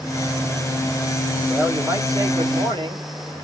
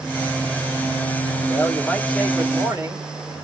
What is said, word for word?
Well, you might say good morning.